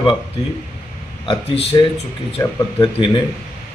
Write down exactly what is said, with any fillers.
बाबतीत अतिशय चुकीच्या पद्धतीने